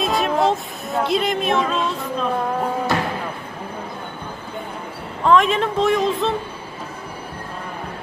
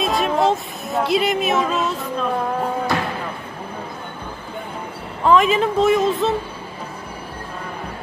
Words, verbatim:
Of, giremiyoruz. Ailenin boyu uzun.